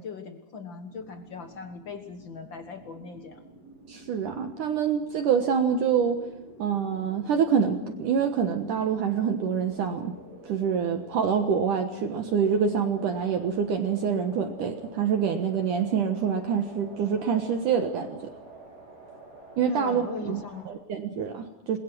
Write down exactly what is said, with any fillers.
就有点困难，就感觉好像一辈子只能待在国内这样。是啊，他们这个项目就，嗯、呃，他就可能因为可能大陆还是很多人想就是跑到国外去嘛，所以这个项目本来也不是给那些人准备的，他是给那个年轻人出来看世，就是看世界的感觉。因为大陆有项目限制了，就是。